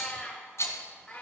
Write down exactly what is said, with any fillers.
(no speech)